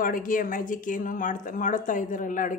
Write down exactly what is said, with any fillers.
ಅಡುಗೆ ಮ್ಯಾಜಿಕ್ ಏನು ಮಾಡ್ತಾ ಮಾಡುತ್ತಾ ಇದ್ದಾರಲ್ಲ ಅಡುಗೆ